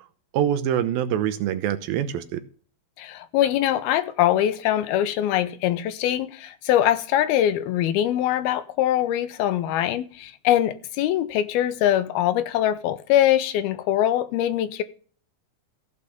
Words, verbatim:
Or was there another reason that got you interested? Well, you know, I've always found ocean life interesting, so I started reading more about coral reefs online, and seeing pictures of all the colorful fish and coral made me curious.